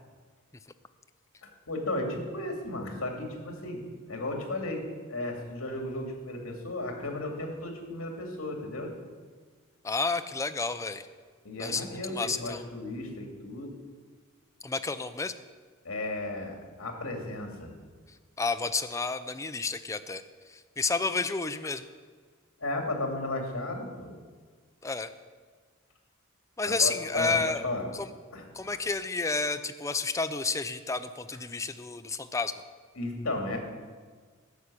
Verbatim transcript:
Pô, então, é tipo esse, mano. Só que, tipo assim, é igual eu te falei. É, se tu já jogou jogo de primeira pessoa, a câmera é o tempo todo de primeira pessoa, entendeu? Ah, que legal, velho. E é Deve ser muito maneiro ver massa, então. plot twist e tudo. Como é que é o nome mesmo? É. A presença. Ah, vou adicionar na minha lista aqui até. Quem sabe eu vejo hoje mesmo. É, pra dar uma relaxada. É. Mas assim, Agora, ah, pode é, como, falar. como é que ele é, tipo, assustador se a gente tá no ponto de vista do, do fantasma? Então, é.